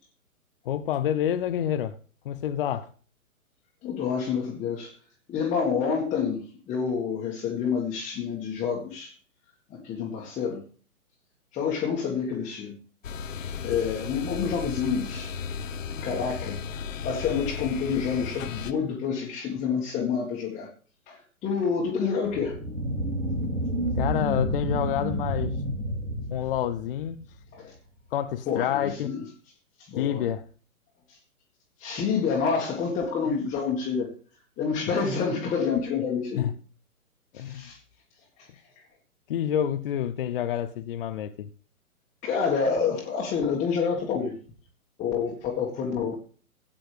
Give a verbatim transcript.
Opa, beleza, guerreiro? Como você tá? Tudo ótimo, graças a Deus. Irmão, ontem eu recebi uma listinha de jogos aqui de um parceiro. Jogos que eu não sabia que existiam. É, um, uns jogos indies. Caraca, passei a noite comprando os jogos todos doido para esse final de semana para jogar. Tu, tu tem jogado o quê? Cara, eu tenho jogado mais um LoLzinho, Porra, Counter-Strike, boa. Tibia. Tibia, nossa, quanto tempo que eu não jogo um Tibia? Tem uns dez anos, por exemplo, que eu não jogo Tibia. Que jogo tu tem jogado assim ultimamente? Cara, assim, eu tenho jogado totalmente. O Fatal Fury novo.